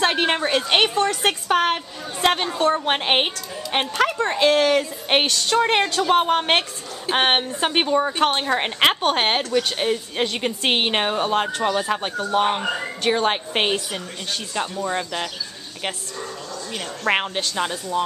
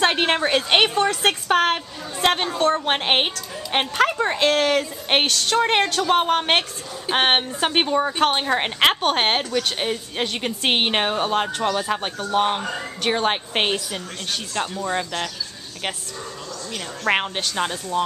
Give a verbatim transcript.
I D number is A four six five seven four one eight, and Piper is a short-haired Chihuahua mix. Um, some people were calling her an applehead, which is, as you can see, you know, a lot of Chihuahuas have like the long deer-like face, and, and she's got more of the, I guess, you know, roundish, not as long.